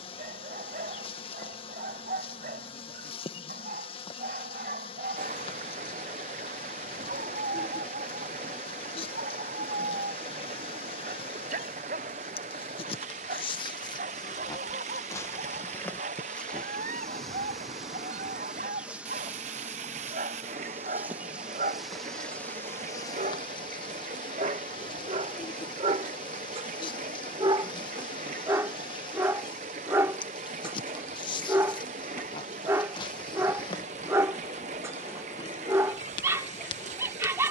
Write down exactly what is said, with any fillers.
(no speech)